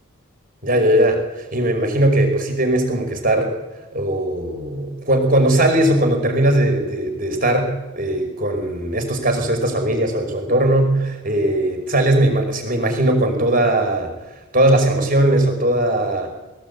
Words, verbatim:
Ya, ya, ya. Y me imagino que pues sí tienes como que estar, o cuando, cuando sales o cuando terminas de, de- de estar eh, con estos casos o estas familias o en su entorno, eh, sales, me, ima- me imagino, con toda, todas las emociones o toda